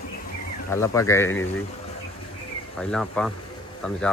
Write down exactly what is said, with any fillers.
ਕੱਲ ਆਪਾਂ ਗਏ ਨਹੀਂ ਸੀ, ਪਹਿਲਾਂ ਆਪਾਂ ਤਿੰਨ ਚਾਰ